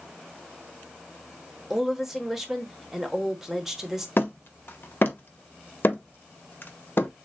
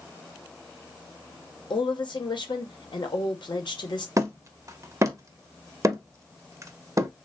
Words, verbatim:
All of us Englishmen, and all pledged to this